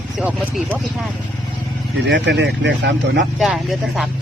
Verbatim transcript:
จะออกมาตีบ่พี่ท่าทีเหลือแต่เลขเลขสามตัวเนาะจ้าเหลือแต่สาม